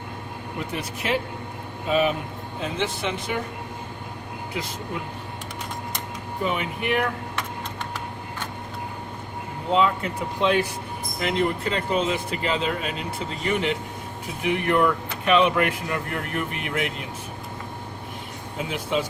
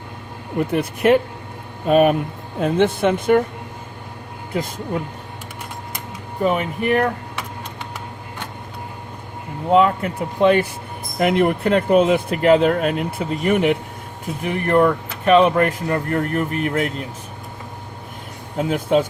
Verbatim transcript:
with this kit, um, and this sensor just would go in here and lock into place, and you would connect all this together and into the unit to do your calibration of your U V radiance. And this does